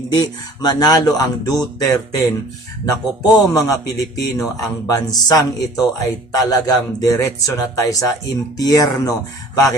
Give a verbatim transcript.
hindi manalo ang Duterte. Naku po mga Pilipino, ang bansang ito ay talagang diretso na tayo sa impyerno. Bakit?